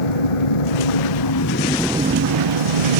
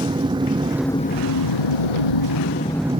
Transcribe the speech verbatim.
(no speech)